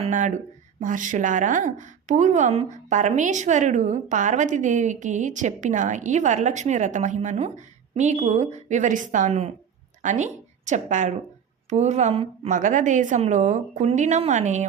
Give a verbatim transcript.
అన్నాడు. మహర్షులారా, పూర్వం పరమేశ్వరుడు పార్వతీదేవికి చెప్పిన ఈ వరలక్ష్మి వ్రత మహిమను మీకు వివరిస్తాను అని చెప్పాడు. పూర్వం మగధ దేశంలో కుండినం అనే